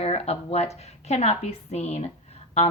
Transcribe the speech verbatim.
of what cannot be seen.